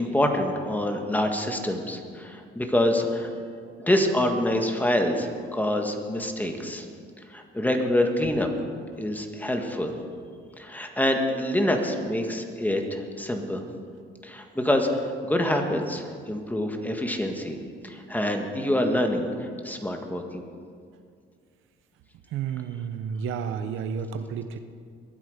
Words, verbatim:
important on large systems because disorganized files cause mistakes. Regular cleanup is helpful, and Linux makes it simple because good habits improve efficiency and you are learning smart working. Hmm, yeah, yeah, you're completely